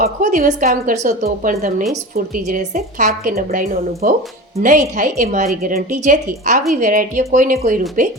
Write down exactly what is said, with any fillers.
આખો દિવસ કામ કરશો તો પણ તમને સ્ફૂર્તિ જ રહેશે, થાક કે નબળાઈનો અનુભવ નહીં થાય એ મારી ગેરંટી. જેથી આવી વેરાયટીઓ કોઈને કોઈ રૂપે